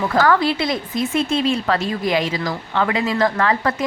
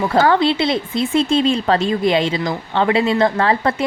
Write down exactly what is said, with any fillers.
മുഖം ആ വീട്ടിലെ സി സി ടി വിയിൽ പതിയുകയായിരുന്നു. അവിടെ നിന്ന് നാൽപ്പത്തി